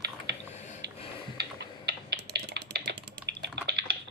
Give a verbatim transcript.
(no speech)